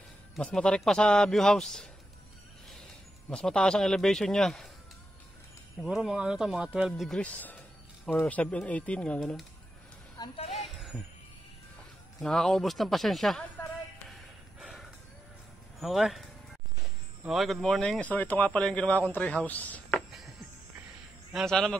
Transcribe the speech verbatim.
Mas matarik pa sa view house. Mas mataas ang elevation niya. Siguro mga ano to, mga twelve degrees or seven, eighteen, nga ganun. Nakakaubos ng pasensya. Okay. Okay, good morning. So ito nga pala yung ginawa kong tree house. Sana mag